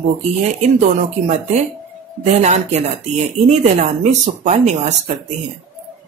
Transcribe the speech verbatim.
भोगी है, इन दोनों की मध्य दहलान कहलाती है। इन्हीं दहलान में सुखपाल निवास करते हैं।